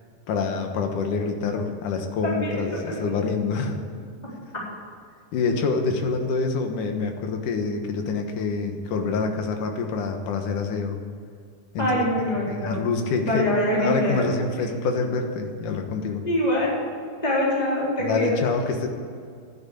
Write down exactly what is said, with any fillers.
para, para poderle gritar a la escoba mientras estás barriendo. Y de hecho, de hecho hablando de eso, me, me acuerdo que, que yo tenía que, que volver a la casa rápido para, para hacer aseo. Ay, Entonces, no, eh, no. Luz, que, Vaya, que, vaya, que nada de me conversación, fue un placer verte y hablar contigo. Igual. Chao, chao, te Dale, cuidas. chao, que estés